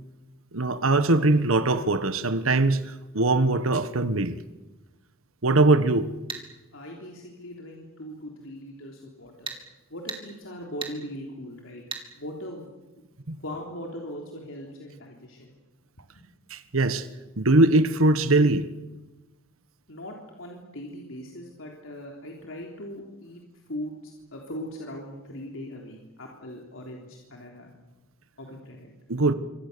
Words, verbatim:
Now, I also drink lot of water, sometimes warm water after meal. What about you? I basically drink two to three liters of water. Water keeps our body really cool, right? Water, warm water also helps in digestion. Yes. Do you eat fruits daily? Not on daily basis, but uh, I try to eat foods, uh, fruits around three day a week. Apple, orange, banana, pomegranate. Good.